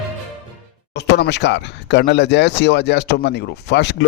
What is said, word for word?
दोस्तों नमस्कार, कर्नल अजय, सी ओ Ajay astronomy group first